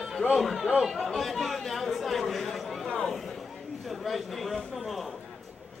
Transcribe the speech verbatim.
Go, go. Now inside, man. Right knee. Come on.